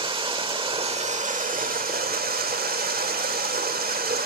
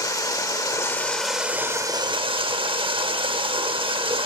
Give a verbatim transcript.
(no speech)